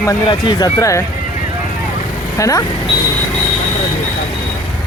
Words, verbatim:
मंदिराची जत्रा आहे है ना.